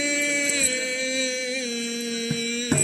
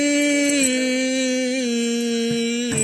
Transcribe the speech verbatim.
(no speech)